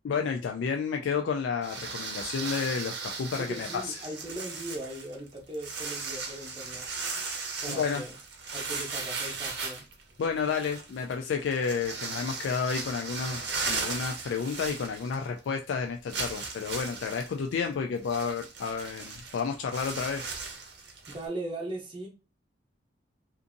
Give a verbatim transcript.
Bueno, y también me quedo con la recomendación de los Cafú para que me pase. Ahí te lo envío, ahí ahorita te, te lo envío por internet. Bueno. Hay que sacar el Cafú. Bueno, dale, me parece que, que nos hemos quedado ahí con algunas, con algunas preguntas y con algunas respuestas en esta charla. Pero bueno, te agradezco tu tiempo y que poda, a, podamos charlar otra vez. Dale, dale, sí.